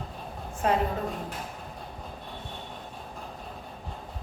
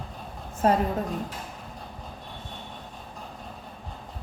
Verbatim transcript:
சாரியோட வை.